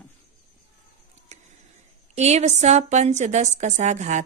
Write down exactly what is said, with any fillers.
एव स पंचदश कसा घात